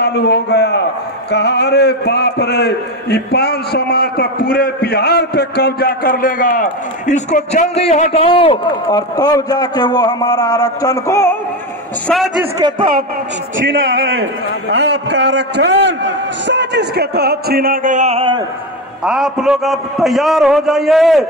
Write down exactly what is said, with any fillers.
चालू हो गया। कहा अरे बाप रे, ये पान समाज तो पूरे बिहार पे कब्जा कर लेगा, इसको जल्दी हटाओ, और तब जाके वो हमारा आरक्षण को साजिश के तहत छीना है। आपका आरक्षण साजिश के तहत छीना गया है। आप लोग अब तैयार हो जाइए।